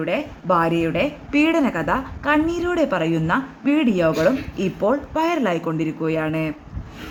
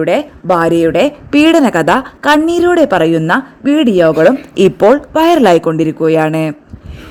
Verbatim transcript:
യുടെ ഭാര്യയുടെ പീഡന കഥ കണ്ണീരോടെ പറയുന്ന വീഡിയോകളും ഇപ്പോൾ വൈറലായിക്കൊണ്ടിരിക്കുകയാണ്.